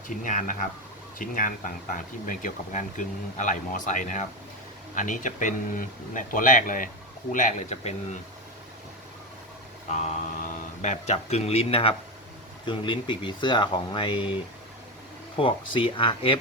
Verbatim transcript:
ชิ้นงานนะครับชิ้นงานต่างๆที่เป็นเกี่ยวกับงานกึ่งอะไหล่มอไซค์นะครับอันนี้จะเป็นตัวแรกเลยคู่แรกเลยจะเป็นแบบจับกึ่งลิ้นนะครับกึ่งลิ้นปีกผีเสื้อของไอพวก ซี อาร์ เอฟ